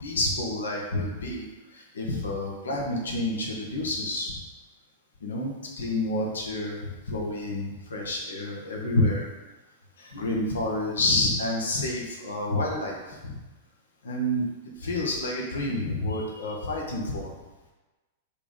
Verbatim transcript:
peaceful life will be if uh, climate change reduces. You know, clean water, flowing fresh air everywhere, green forests, and safe uh, wildlife. And it feels like a dream worth uh, fighting for.